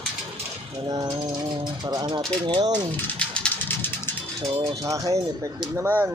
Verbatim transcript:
Yan ang paraan natin ngayon. So sa akin, effective naman.